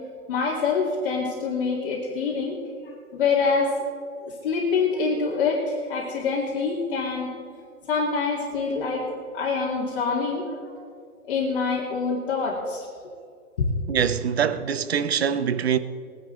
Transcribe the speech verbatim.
myself tends to make it healing, whereas slipping into it accidentally can sometimes feel like I am drowning in my own thoughts. Yes, that distinction between